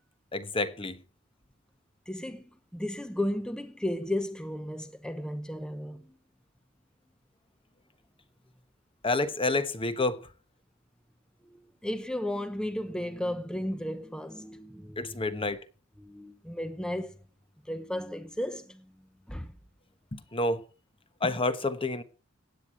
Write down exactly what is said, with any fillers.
Exactly. This is this is going to be craziest roomist adventure ever. Alex, Alex, wake up. If you want me to bake up, bring breakfast. It's midnight. Midnight breakfast exist? No, I heard something in.